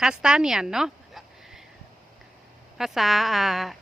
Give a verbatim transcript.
คาสตาเนียนเนาะภาษาอ่า